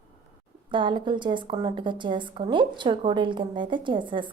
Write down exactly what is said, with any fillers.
దాలికలు చేసుకున్నట్టుగా చేసుకొని చెకోడీల కింద అయితే చేసేసుకో.